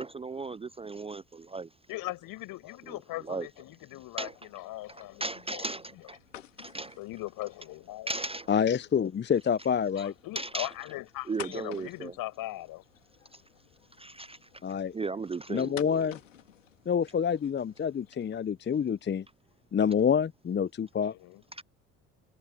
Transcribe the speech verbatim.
Personal one, this ain't one for life. You, like I said, you could do you could do a personal list, and you could do like you know all time. You know. So you do a personal list. All right, that's cool. You said top five, right? Oh, I did top yeah, ten. No, you can do top five though. All right. Yeah, I'm gonna do ten. Number one. No, what fuck I do number? I do ten. I do ten. We do ten. Number one, you know Tupac. Mm-hmm.